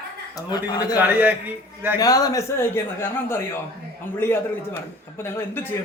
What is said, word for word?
അങ്ങോട്ടും ഇങ്ങോട്ടും കളിയാക്കി ഞാൻ മെസ്സേജ് അയക്കായിരുന്നു. കാരണം എന്താ അറിയോ, പുള്ളി യാത്ര വിളിച്ച് പറഞ്ഞു. അപ്പൊ ഞങ്ങൾ എന്ത് ചെയ്യണം?